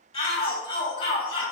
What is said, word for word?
Ow, ow, ow, ow.